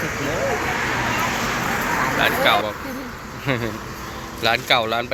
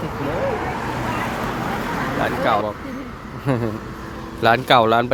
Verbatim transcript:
ร้านเก่าแบบร้านเก่าร้าน